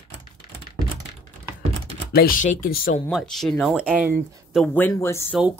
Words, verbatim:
like shaking so much, you know, and the wind was so